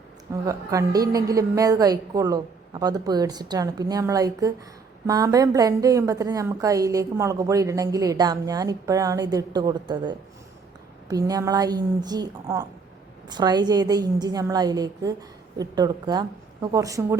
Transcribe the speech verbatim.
കണ്ടിട്ടുണ്ടെങ്കിൽ ഉമ്മ അത് കഴിക്കുള്ളൂ. അപ്പോൾ അത് പേടിച്ചിട്ടാണ്. പിന്നെ നമ്മളതിലേക്ക് മാമ്പഴം ബ്ലെൻഡ് ചെയ്യുമ്പോൾ തന്നെ നമുക്ക് അതിലേക്ക് മുളക് പൊടി ഇടണമെങ്കിൽ ഇടാം. ഞാൻ ഇപ്പോഴാണ് ഇത് ഇട്ട് കൊടുത്തത്. പിന്നെ നമ്മൾ ആ ഇഞ്ചി ഫ്രൈ ചെയ്ത ഇഞ്ചി നമ്മൾ അതിലേക്ക് ഇട്ട് കൊടുക്കുക. അപ്പോൾ കുറച്ചും കൂടി